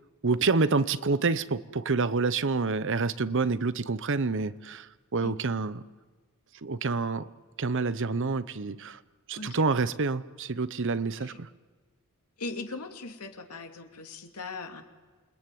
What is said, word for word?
Ou au pire, mettre un petit contexte pour pour que la relation, heu, elle reste bonne et que l'autre il comprenne, mais ouais, Mmh. aucun aucun aucun mal à dire non et puis c'est tout le temps OK. un respect, hein, si l'autre il a le message, quoi. Et et comment tu fais toi, par exemple, si tu as un